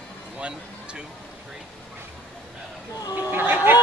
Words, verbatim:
One, two, three.